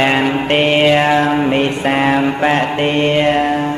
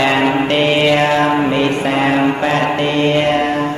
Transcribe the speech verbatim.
เตียมิสัมปะเตีย